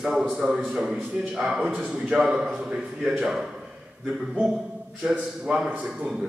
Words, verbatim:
stało, zaczęło istnieć, a Ojciec mój działał aż do tej chwili, ja działam. Gdyby Bóg przed ułamek sekundy